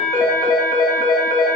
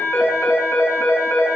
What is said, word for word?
(no speech)